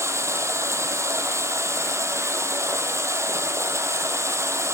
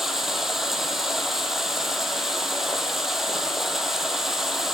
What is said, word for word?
(no speech)